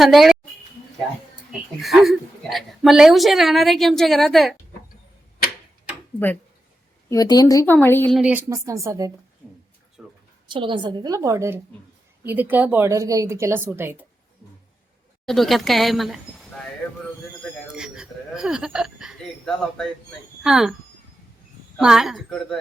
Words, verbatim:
संध्याकाळी मला उशीर राहणार आहे की आमच्या घरात बट ಇವತ್ತೇನ್ರಿಪ ಮಳಿ ಇಲ್ಲಿ ನೋಡಿ ಎಷ್ಟು ಮಸ್ತ್ ಕಾಣಿಸ್ತೈತೆ ಚಲೋ ಕಾಣಿಸ್ತೈತಲ್ಲ ಬಾರ್ಡರ್ ಇದಕ್ಕೆ ಬಾರ್ಡರ್ಗೆ ಇದಕ್ಕೆಲ್ಲ ಸೂಟ್ ಐತೆ डोक्यात काय आहे मला हा